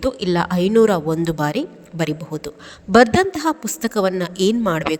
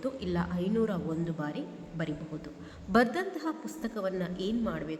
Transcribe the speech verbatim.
ಇಲ್ಲ ಐನೂರ ಒಂದು ಬಾರಿ ಬರಿಬಹುದು. ಬರೆದಂತಹ ಪುಸ್ತಕವನ್ನು ಏನು ಮಾಡಬೇಕು